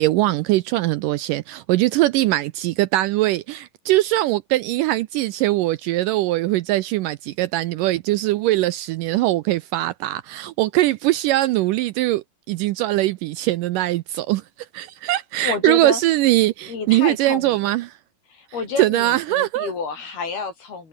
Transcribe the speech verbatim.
别忘，可以赚很多钱，我就特地买几个单位，就算我跟银行借钱，我觉得我也会再去买几个单位，就是为了十年后我可以发达，我可以不需要努力就已经赚了一笔钱的那一种。如果是你 你, 你会这样做吗？我觉得 你, 你比我还要聪明